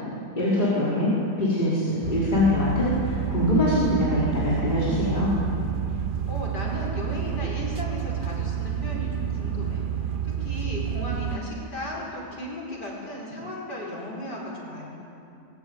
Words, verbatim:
예를 들어 여행, 비즈니스, 일상 대화 등 궁금하신 분야가 있다면 알려주세요. 어, 나는 여행이나 일상에서 자주 쓰는 표현이 좀 궁금해. 특히 공항이나 식당, 또 길목길 같은 상황별 영어 회화가 좀 많아.